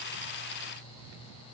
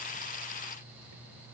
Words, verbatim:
(no speech)